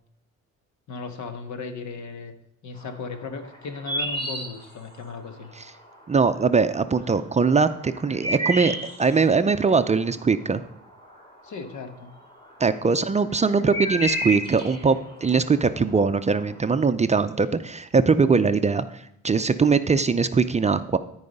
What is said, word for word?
Non lo so, non vorrei dire insapori, proprio che non avevano un buon gusto, mettiamola così. No, vabbè, appunto, con latte e con... È come... Hai mai, hai mai provato il Nesquik? Sì, certo. Ecco, sanno, sanno proprio di Nesquik, un po'... Il Nesquik è più buono, chiaramente, ma non di tanto, è, pe- è proprio quella l'idea. Cioè, se tu mettessi Nesquik in acqua